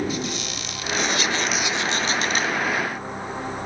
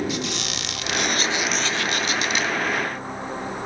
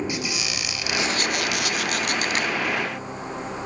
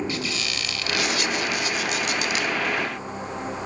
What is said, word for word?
(no speech)